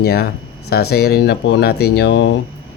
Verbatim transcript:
niya. Sasayirin na po natin yung